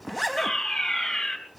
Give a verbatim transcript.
(no speech)